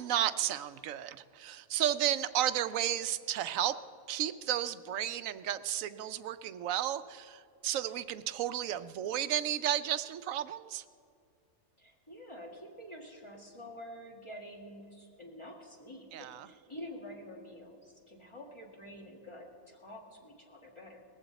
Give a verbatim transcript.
not sound good. So then, are there ways to help keep those brain and gut signals working well so that we can totally avoid any digestion problems? Yeah, keeping your stress lower, getting s- enough sleep, and Yeah. eating regular meals can help your brain and gut talk to each other better.